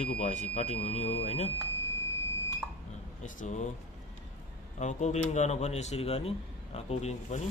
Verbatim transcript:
को भएपछि कटिङ हुने हो हैन यस्तो हो अब कोक्लिङ गर्नु पनि यसरी गर्ने कोक्लिङ पनि